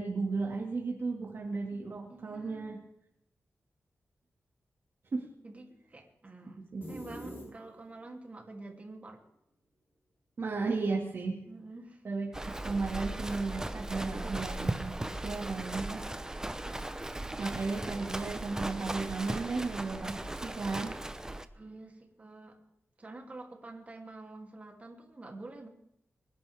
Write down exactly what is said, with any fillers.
dari Google aja gitu, bukan dari lokalnya. Jadi kayak hmm, saya banget kalau ke Malang cuma ke Jatim Park. Nah iya sih, hmm. tapi ke Malang cuma dekat dengan ya namanya. Makanya kan gue tentang hari taman kan juga pasti kan. Iya sih Kak, soalnya kalau ke pantai Malang Selatan tuh nggak boleh